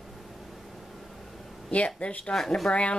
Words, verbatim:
Yep, they're starting to brown